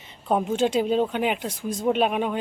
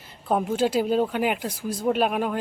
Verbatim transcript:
Computer টেবিলের ওখানে একটা সুইচ বোর্ড লাগানো হয়েছে।